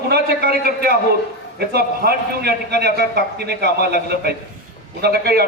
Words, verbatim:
कुणाचे कार्यकर्ते आहोत याचा भान ठेवून या ठिकाणी आता ताकदीने कामाला लागलं पाहिजे. कुणाला काही